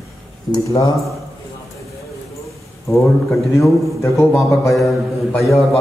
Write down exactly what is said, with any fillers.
निकला, hold, continue. देखो वहाँ पर भैया और